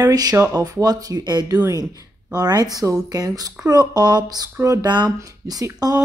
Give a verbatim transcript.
very sure of what you are doing. All right, so you can scroll up, scroll down, you see all